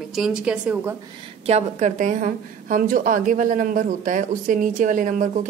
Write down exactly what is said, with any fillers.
change कैसे होगा, क्या करते हैं हम हम जो आगे वाला नंबर होता है उससे नीचे वाले नंबर को